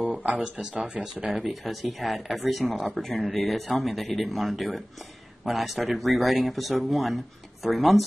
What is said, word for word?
I was pissed off yesterday because he had every single opportunity to tell me that he didn't want to do it. When I started rewriting episode one three months